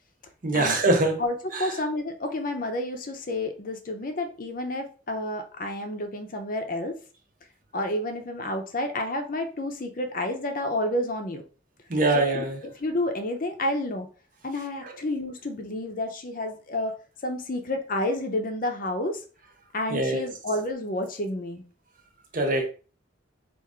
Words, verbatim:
Yeah. Also, for some reason, okay, my mother used to say this to me that even if uh, I am looking somewhere else, or even if I'm outside, I have my two secret eyes that are always on you. So Yeah, if, yeah. if you do anything, I'll know. And I actually used to believe that she has uh, some secret eyes hidden in the house, and she is Yes. always watching me. Correct.